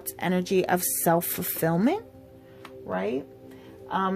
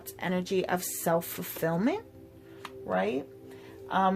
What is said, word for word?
energy of self-fulfillment, right? Um,